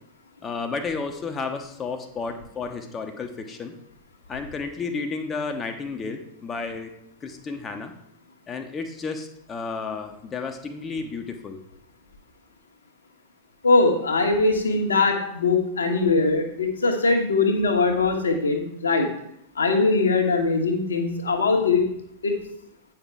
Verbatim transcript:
Uh, but I also have a soft spot for historical fiction. I'm currently reading The Nightingale by Kristen Hanna, and it's just uh, devastatingly beautiful. Oh, I've seen that book anywhere. It's a set during the World War Second, right? I've heard amazing things about it. It's